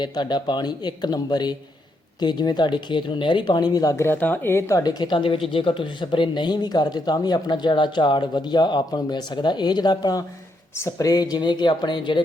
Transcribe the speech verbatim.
ਤੁਹਾਡਾ ਪਾਣੀ ਇੱਕ ਨੰਬਰ ਹੈ। ਤੇ ਜਿਵੇਂ ਤੁਹਾਡੇ ਖੇਤ ਨੂੰ ਨਹਿਰੀ ਪਾਣੀ ਵੀ ਲੱਗ ਰਿਹਾ ਤਾਂ ਇਹ ਤੁਹਾਡੇ ਖੇਤਾਂ ਦੇ ਵਿੱਚ ਜੇਕਰ ਤੁਸੀਂ ਸਪਰੇਅ ਨਹੀਂ ਵੀ ਕਰਦੇ ਤਾਂ ਵੀ ਆਪਣਾ ਜਿਹੜਾ ਝਾੜ ਵਧੀਆ ਆਪਾਂ ਨੂੰ ਮਿਲ ਸਕਦਾ। ਇਹ ਜਿਹੜਾ ਆਪਾਂ ਸਪਰੇਅ ਜਿਵੇਂ ਕਿ ਆਪਣੇ ਜਿਹੜੇ